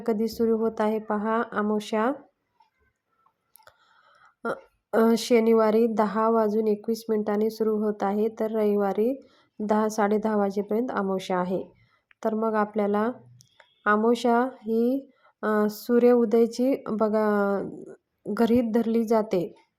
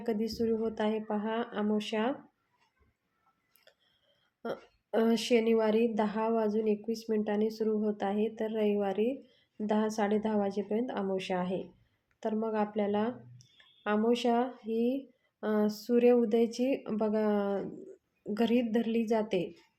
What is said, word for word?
कधी सुरू होत आहे पहा. अमावस्या शनिवारी दहा वाजून एकवीस मिनिटांनी सुरू होत आहे, तर रविवारी दहा साडे दहा वाजेपर्यंत अमावस्या आहे. तर मग आपल्याला अमावस्या ही सूर्य उदयाची बघा गृहीत धरली जाते.